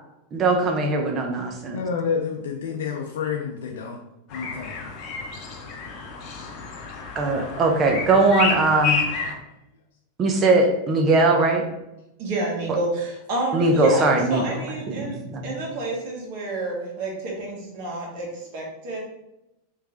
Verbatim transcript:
Don't come in here with no nonsense. No, they, they think they have a friend, but they don't. Uh, okay, go on. Um, you said Nigel, right? Yeah, Nigel. Um, Nigel, yeah, sorry, so I mean, in Nigel. in the places where like tipping's not expected,